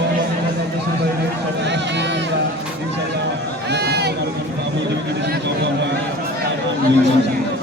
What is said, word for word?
Insya Allah